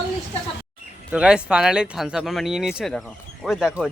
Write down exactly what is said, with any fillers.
তো guys finally Thums up আমরা নিয়ে নিয়েছি, দেখো ওই দেখো